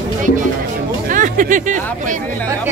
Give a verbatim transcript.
Ah, pues sí, la